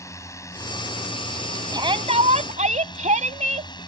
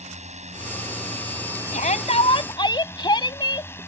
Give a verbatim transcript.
ten dollars? Are you kidding me?